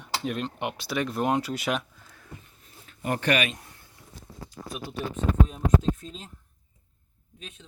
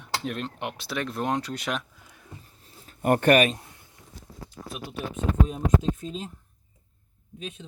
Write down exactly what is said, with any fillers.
Nie wiem, o, pstryk wyłączył się. Ok. Co tutaj obserwujemy już w tej chwili? dwieście